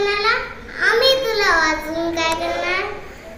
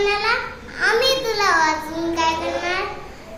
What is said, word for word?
आम्ही तुला वाचून काय करणार?